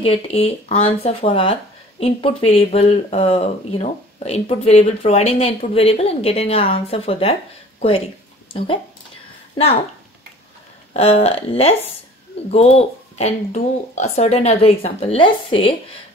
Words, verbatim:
get a answer for our input variable, uh, you know, input variable, providing the input variable and getting an answer for that query. Okay. Now, uh, let's go and do a certain other example. Let's say